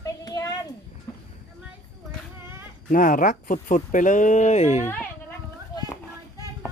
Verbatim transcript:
ไปเรียนทำไมสวยแท้น่ารักฝุดๆไปเลย